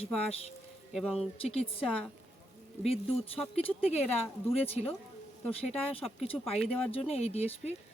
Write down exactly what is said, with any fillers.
চাষবাস এবং চিকিৎসা, বিদ্যুৎ সব কিছুর থেকে এরা দূরে ছিল। তো সেটা সব কিছু পাইয়ে দেওয়ার জন্য এই ডিএসপি